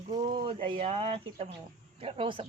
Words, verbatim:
Good. Ayan, kita mo. Close up.